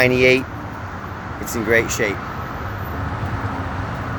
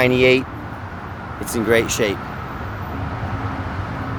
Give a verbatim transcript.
ninety-eight. It's in great shape.